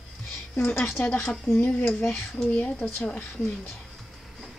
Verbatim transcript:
En dan echt, hè, dan gaat het nu weer weggroeien. Dat zou echt gemeen zijn.